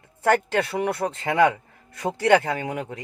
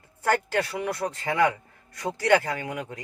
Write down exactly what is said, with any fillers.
চারটা শূন্য সেনার শক্তি রাখে আমি মনে করি।